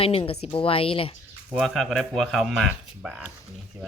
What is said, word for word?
หนึ่งกับสิบไหว้เลยปัวข้าวก็ได้ปัวข้าวหมากบาทนี่ใช่ไหม